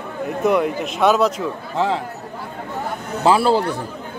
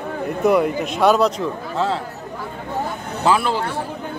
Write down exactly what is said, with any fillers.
এই তো এইটা ষাঁড় বাছুর। হ্যাঁ বান্ন বলতেছেন।